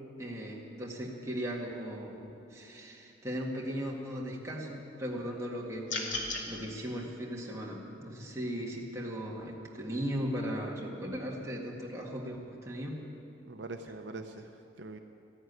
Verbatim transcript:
Eh, entonces quería como tener un pequeño descanso recordando lo que, lo que hicimos el fin de semana. No sé si hiciste algo entretenido para recuperarte de tanto trabajo que hemos tenido. Me parece, me parece. Creo que